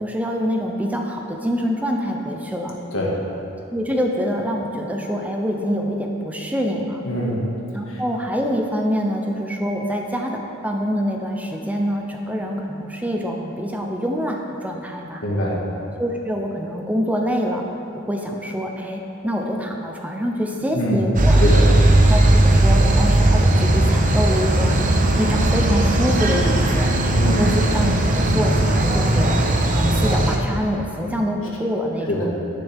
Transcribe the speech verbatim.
就是要用那种比较好的精神状态回去了。所以这就觉得让我觉得说，哎，我已经有一点不适应了。然后还有一方面呢，就是说我在家的办公的那段时间呢，整个人可能是一种比较慵懒的状态吧。明白。就是我可能工作累了，我会想说，哎，那我就躺到床上去歇息一会儿。或者说我当时还给自己采购了一个一张非常舒服的椅子，然后就是让你坐起来就是，呃，四仰八叉那种形象都出了那种。